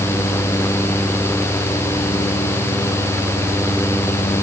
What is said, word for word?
(no speech)